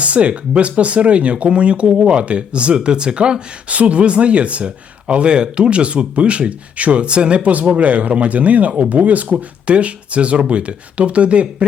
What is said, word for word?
СЕК безпосередньо комунікувати з ТЦК, суд визнає це. Але тут же суд пише, що це не позбавляє громадянина обов'язку теж це зробити. Тобто йде